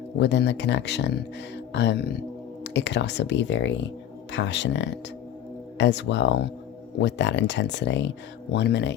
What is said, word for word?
within the connection. Um, it could also be very passionate as well with that intensity. One minute